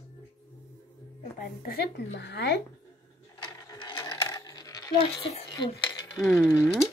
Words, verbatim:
Und beim dritten Mal leuchtet es nicht. Mhm.